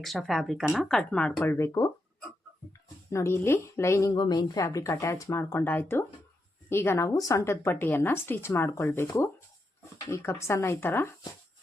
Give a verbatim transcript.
Extra ಫ್ಯಾಬ್ರಿಕನ್ನು cut ಮಾಡ್ಕೊಳ್ಬೇಕು. ನೋಡಿ, ಇಲ್ಲಿ ಲೈನಿಂಗು ಮೇನ್ ಫ್ಯಾಬ್ರಿಕ್ ಅಟ್ಯಾಚ್ ಮಾಡ್ಕೊಂಡಾಯಿತು. ಈಗ ನಾವು ಸೊಂಟದ ಪಟ್ಟಿಯನ್ನು ಸ್ಟಿಚ್ ಮಾಡ್ಕೊಳ್ಬೇಕು. ಈ ಕಪ್ಸನ್ನು ಈ ಥರ